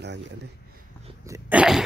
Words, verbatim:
lagi ada.